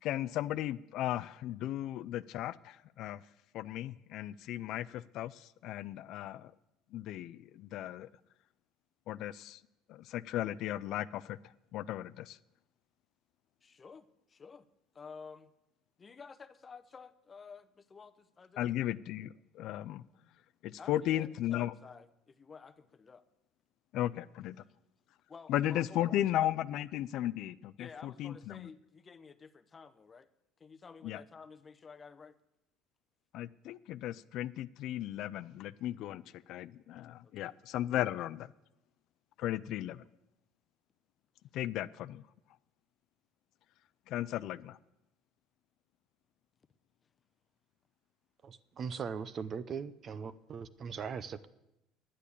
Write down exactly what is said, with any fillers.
Can somebody uh, do the chart uh, for me and see my fifth house and uh, the the what is sexuality or lack of it, whatever it is? Sure, sure. Um, do you guys have side chart, uh, Mister Walters? I'll give it to you. Um, it's fourteenth now. If you want, I can put it up. Okay, put it up. Well, but it is fourteenth November nineteen seventy-eight. Okay, yeah, fourteenth November. You gave me a different time though, right? Can you tell me what yeah. that time is? Make sure I got it right. I think it is twenty-three eleven. Let me go and check. I uh, yeah, somewhere around that. twenty-three eleven. Take that for now. Cancer Lagna. I'm sorry, what's the birthday? And what was, I'm sorry, I had stepped.